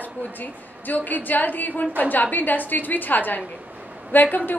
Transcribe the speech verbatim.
राजपूत जी जो कि जल्द ही हुण पंजाबी इंडस्ट्री भी छा जाएंगे। Welcome to